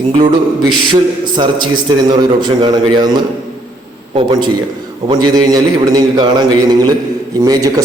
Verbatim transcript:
Include visual search history എന്ന് പറയുന്ന option കാണാൻ കഴിയാവുന്ന ഓപ്പൺ ചെയ്യുക. ഓപ്പൺ ചെയ്ത് കഴിഞ്ഞാൽ ഇവിടെ നിങ്ങൾക്ക് കാണാൻ കഴിയും നിങ്ങൾ ഇമേജൊക്കെ